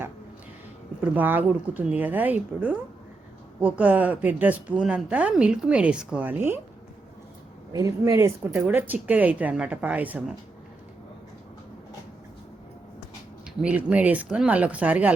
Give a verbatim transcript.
ఇప్పుడు బాగా ఉడుకుతుంది కదా, ఇప్పుడు ఒక పెద్ద స్పూన్ అంతా మిల్క్ మేడ్ వేసుకోవాలి. మిల్క్ మేడ్ వేసుకుంటే కూడా చిక్కగా అవుతుంది అన్నమాట పాయసము. మిల్క్ మేడ్ వేసుకొని మళ్ళీ ఒకసారి